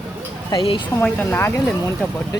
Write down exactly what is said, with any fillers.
তাই এই সময়টা না গেলে মনটা বড্ড